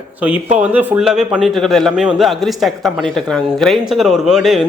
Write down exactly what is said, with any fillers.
So இப்போ வந்து ஃபுல்லாகவே பண்ணிட்டு இருக்கிறது எல்லாமே வந்து அக்ரிஸ்டாக் தான் பண்ணிட்டு இருக்கிறாங்க. கிரெயின்ஸுங்கிற ஒரு வேர்டே